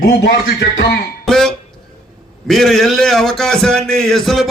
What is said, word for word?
భూభారతి చట్టం మీరు వెళ్ళే అవకాశాన్ని ఎసలు